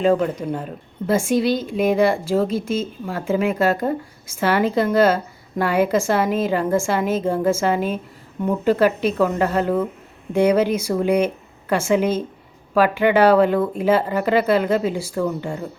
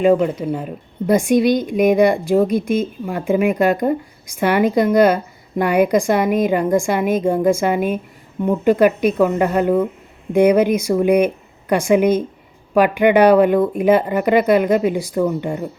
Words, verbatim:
పిలువబడుతున్నారు. బసివి లేదా జోగితి మాత్రమే కాక స్థానికంగా నాయకసాని, రంగసాని, గంగసాని, ముట్టుకట్టి కొండహలు, దేవరి సూలే, కసలి, పట్రడావలు ఇలా రకరకాలుగా పిలుస్తూ ఉంటారు.